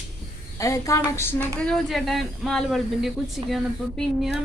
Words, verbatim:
കണക്ഷനൊക്കെ ജോജേട്ടൻ മാല ബൾബിന്റെ കുച്ചിക്ക് വന്നപ്പോ പിന്നെ